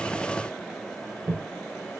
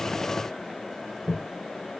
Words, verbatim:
(no speech)